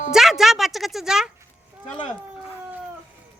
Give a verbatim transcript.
যা যা বাচ্চা কাচ্চা যা চলো